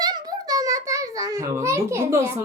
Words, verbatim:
Ben buradan atarsam tamam. herkes Bundan sonra